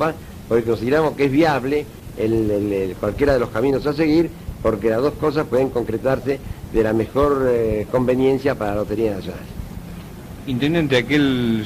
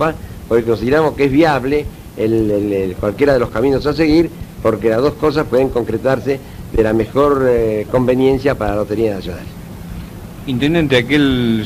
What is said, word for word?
porque consideramos que es viable el, el, el, cualquiera de los caminos a seguir, porque las dos cosas pueden concretarse de la mejor eh, conveniencia para la Lotería Nacional. Intendente, aquel